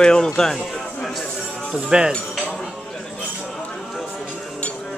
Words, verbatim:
all the time. It's bad.